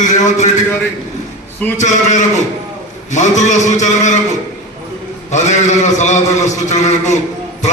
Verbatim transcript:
రేవంత్ రెడ్డి గారి సూచన మేరకు, మంత్రుల సూచన మేరకు, అదేవిధంగా సలహాదారుల సూచన మేరకు